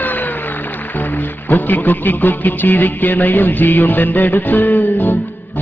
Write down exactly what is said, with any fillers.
കൊക്കി കൊക്കി കൊക്കി ചിരിക്കണ M ജിയുണ്ടെന്റെ അടുത്ത്